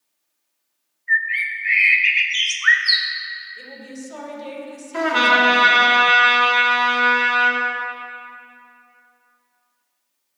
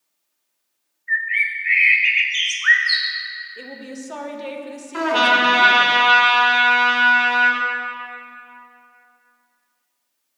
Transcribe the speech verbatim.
It will be a sorry day for the city.